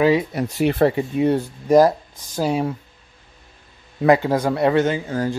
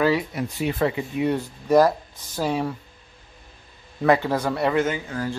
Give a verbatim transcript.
and see if I could use that same mechanism, everything, and then just